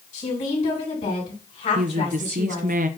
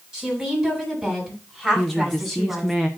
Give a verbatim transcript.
She leaned over the bed, half dressed as she was. Man.